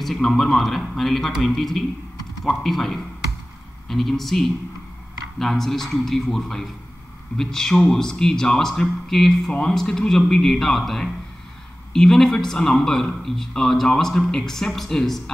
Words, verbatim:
एक नंबर मांग रहा है, मैंने लिखा twenty three forty five and you can see the answer is to three four five, which shows कि जावास्क्रिप्ट के फॉर्म्स के थ्रू जब भी डेटा आता है, even if it's a number, uh, JavaScript accepts is